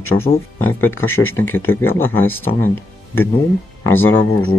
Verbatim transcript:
Ճովով նաև պետք է շեշտենք հետևյալը. Հայաստանը գնում հազարավոր